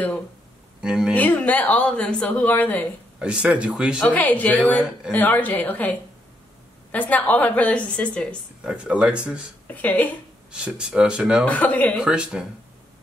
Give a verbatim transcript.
And then, you've met all of them, so who are they? I just said Jaquisha. Okay, Jalen and, and R J. Okay. That's not all my brothers and sisters. Alexis. Okay. Sh uh, Chanel. Okay. Christian.